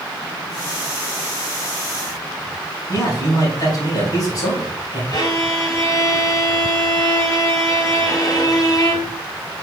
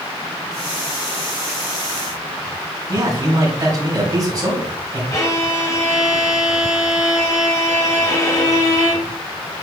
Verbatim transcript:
Yeah, you might touch with a piece of soda.